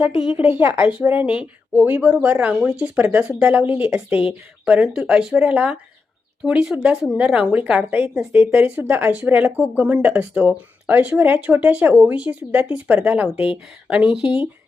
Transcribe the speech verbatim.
साठी इकडे ह्या ऐश्वर्याने ओवीबरोबर रांगोळीची स्पर्धासुद्धा लावलेली असते, परंतु ऐश्वर्याला थोडीसुद्धा सुंदर रांगोळी काढता येत नसते, तरीसुद्धा ऐश्वर्याला खूप घमंड असतो. ऐश्वर्या छोट्याशा ओवीशी सुद्धा ती स्पर्धा लावते आणि ही